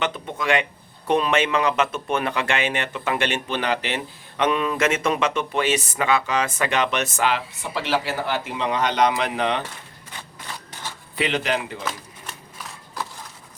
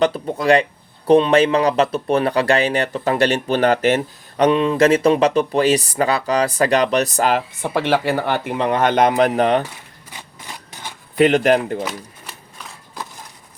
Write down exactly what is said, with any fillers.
bato po kagaya, kung may mga bato po na kagaya nito, tanggalin po natin. Ang ganitong bato po is nakakasagabal sa, sa paglaki ng ating mga halaman na philodendron.